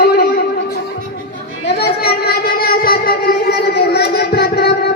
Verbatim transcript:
नमस्कार, माझे नाव सार्थक माझे प्रक्रम